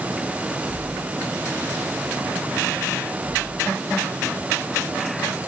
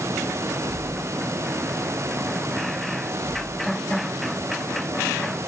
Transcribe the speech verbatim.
(no speech)